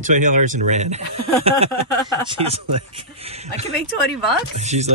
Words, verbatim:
twenty dollars and ran. She's like, I can make twenty bucks? She's like,